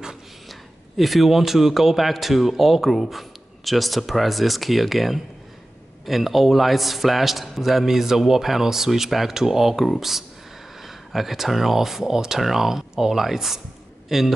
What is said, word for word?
If you want to go back to all group, just press this key again. And all lights flashed, that means the wall panel switch back to all groups. I can turn off or turn on all lights. And